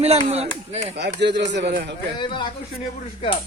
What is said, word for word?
Milan Milan পাঁচ শূন্য শূন্য সাত ওকে এবার আকর্ষণীয় পুরস্কার